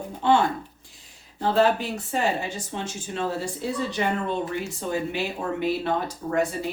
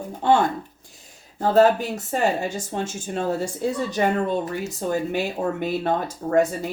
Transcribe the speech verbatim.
going on. Now, that being said, I just want you to know that this is a general read, so it may or may not resonate